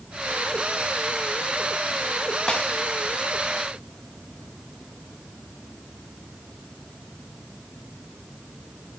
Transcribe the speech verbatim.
(no speech)